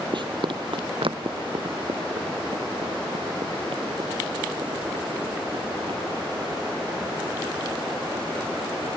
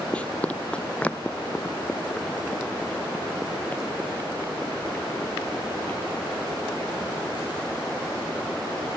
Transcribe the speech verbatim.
(no speech)